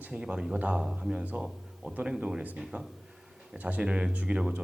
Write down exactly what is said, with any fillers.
책이 바로 이거다 하면서 어떤 행동을 했습니까? 자신을 죽이려고 좀